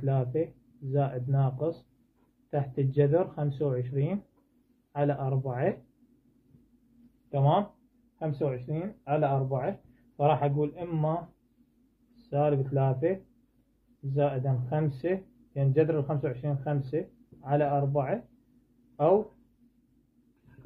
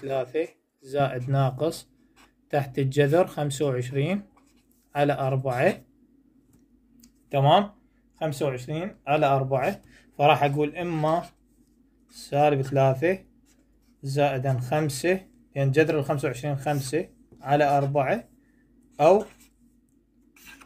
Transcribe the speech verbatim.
ثلاثة زائد ناقص تحت الجذر خمسة وعشرين على أربعة. تمام، خمسة وعشرين على أربعة، فراح أقول إما سالب ثلاثة زائدا خمسة، لأن جذر الخمسة وعشرين خمسة على أربعة، أو